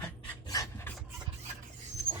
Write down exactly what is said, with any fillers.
(no speech)